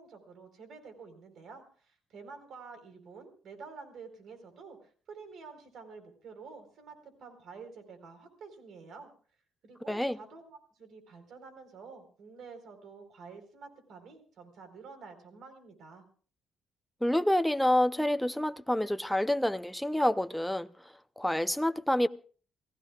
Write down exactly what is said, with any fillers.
적으로 재배되고 있는데요. 대만과 일본, 네덜란드 등에서도 프리미엄 시장을 목표로 스마트팜 과일 재배가 확대 중이에요. 그리고 그래. 자동화 기술이 발전하면서 국내에서도 과일 스마트팜이 점차 늘어날 전망입니다. 블루베리나 체리도 스마트팜에서 잘 된다는 게 신기하거든. 과일 스마트팜이